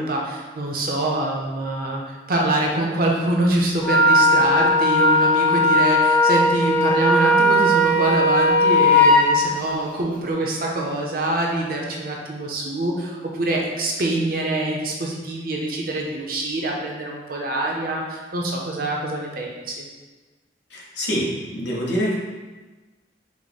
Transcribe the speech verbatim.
non so, uhm, parlare con qualcuno giusto per distrarti o un amico e dire: "Senti parliamo un attimo che sono qua davanti e se no compro questa cosa", riderci un attimo su, oppure spegnere i dispositivi e decidere di uscire a prendere un po' d'aria. Non so cosa cosa ne pensi. Sì, devo dire